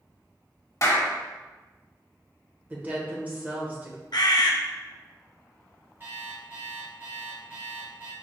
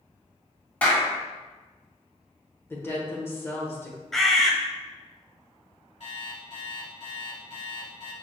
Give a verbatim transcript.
The dead themselves do.